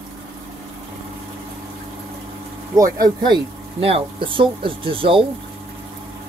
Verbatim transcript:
Right, okay, now the salt has dissolved.